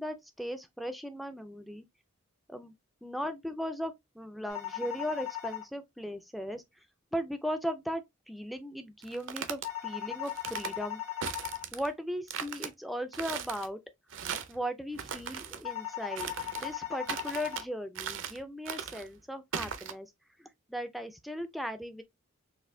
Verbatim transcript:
that stays fresh in my memory, um, not because of luxury or expensive places, but because of that feeling it gave me, the feeling of freedom. What we see, it's also about what we feel inside. This particular journey gave me a sense of happiness that I still carry with